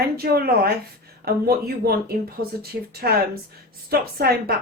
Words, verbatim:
and your life and what you want in positive terms. Stop saying but